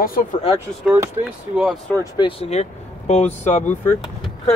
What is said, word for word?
Also, for extra storage space, you will have storage space in here. Bose subwoofer.